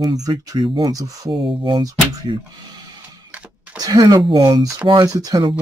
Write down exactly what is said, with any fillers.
One victory. Once a four of wands with you. Ten of wands. Why is the ten of wands?